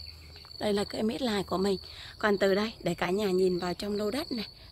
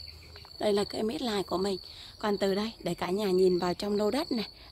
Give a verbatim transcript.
Đây là cái mít lai của mình. Còn từ đây để cả nhà nhìn vào trong lô đất này